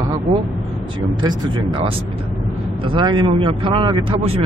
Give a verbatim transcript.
하고 지금 테스트 주행 나왔습니다. 사장님은 그냥 편안하게 타보시면